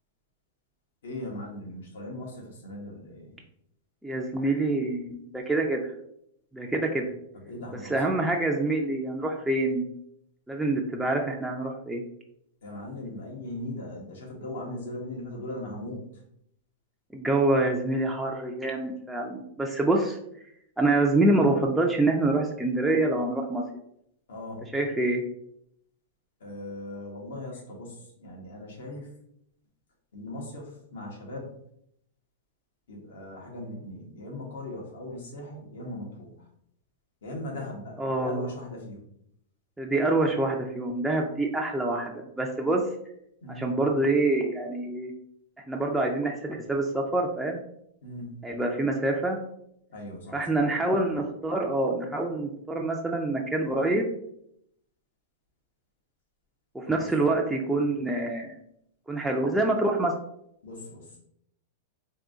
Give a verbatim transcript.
ايه يا معلم، مش طالعين مصيف السنه دي ولا ايه؟ يا زميلي، ده كده كده ده كده كده. طب ايه ده، بس اهم هنتبسط؟ حاجه يا زميلي هنروح فين؟ لازم تبقى عارف احنا هنروح فين. يا معلم اي نيله، انت شايف الجو عامل ازاي اليومين اللي فاتوا دول؟ انا هموت. الجو يا زميلي حر جامد فعلا، بس بص، انا يا زميلي ما بفضلش ان احنا نروح اسكندريه لو هنروح مصيف. انت اه. شايف ايه؟ أه والله يا اسطى، بص يعني انا شايف ان مصيف مع شباب يبقى حاجه من اتنين، يا اما قريه في اول الساحل، يا اما مطروح، يا اما دهب بقى، دي اروش اه، واحده فيهم. دي اروش واحده فيهم، دهب دي احلى واحده. بس بص، مم. عشان برضو ايه يعني، احنا برضو عايزين نحسب حساب السفر، فاهم؟ مم. هيبقى في مسافه. ايوه صح فاحنا صح. نحاول نختار اه نحاول نختار مثلا مكان قريب، وفي نفس بص الوقت يكون آه، يكون حلو زي ما تروح مثلا. بص بص